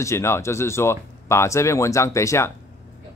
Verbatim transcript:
事情哦，就是说把这篇文章，等一下